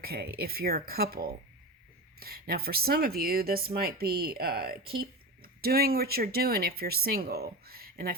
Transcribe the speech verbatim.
Okay, if you're a couple. Now, for some of you, this might be uh, keep doing what you're doing if you're single. And I